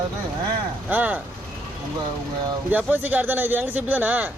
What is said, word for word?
உங்க உங்க இது எப்போசி கார் தானே? இது எங்க ஷிஃப்ட் தானே?